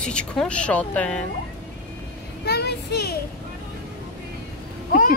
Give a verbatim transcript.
Ինչքան շատ են։ Let me see.